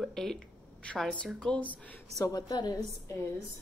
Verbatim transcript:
eight tricircles. So what that is is